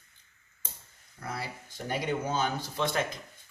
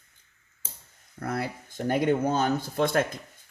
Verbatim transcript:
right? So negative one. So first I